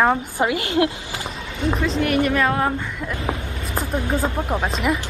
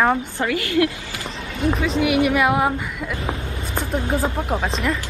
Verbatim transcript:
Sorry. Później nie miałam w co tego zapakować, nie?